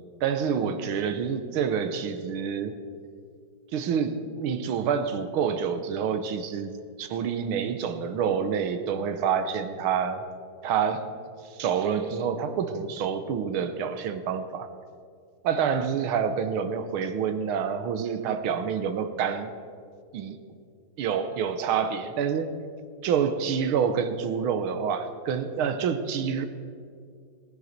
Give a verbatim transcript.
但是我觉得就是这个其实就是你煮饭煮够久之后，其实处理每一种的肉类都会发现它它熟了之后，它不同熟度的表现方法。那当然就是还有跟有没有回温啊，或是它表面有没有干，以有有差别。但是就鸡肉跟猪肉的话，跟呃就鸡